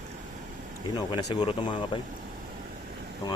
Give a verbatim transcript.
Yun, okay na siguro itong mga kapay. Itong